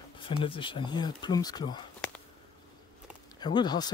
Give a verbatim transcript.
befindet sich dann hier Plumpsklo. Ja gut, hast